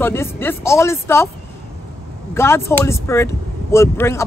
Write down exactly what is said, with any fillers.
So this, this all this stuff, God's Holy Spirit will bring